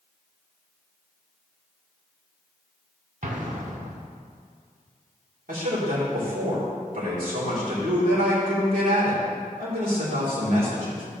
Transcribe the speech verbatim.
I should have done it before, but I had so much to do that I couldn't get at it. I'm going to send out some messages.